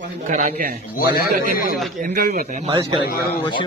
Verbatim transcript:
करा के आए, इनका भी पता है, मालिश करेंगे।